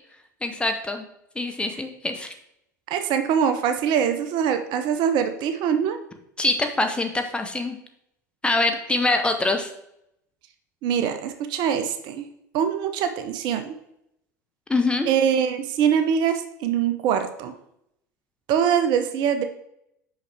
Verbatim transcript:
Exacto. Sí, sí, sí, eso. Ay, están como fáciles esos acer- haces acertijos, ¿no? Sí, está fácil, está fácil. A ver, dime otros. Mira, escucha este. Pon mucha atención. Ujú. Eh, cien amigas en un cuarto, todas vestidas de